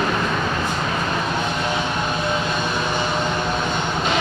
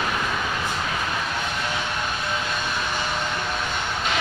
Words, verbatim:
(no speech)